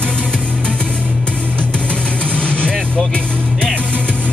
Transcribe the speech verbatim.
Yes, Corky. Yes.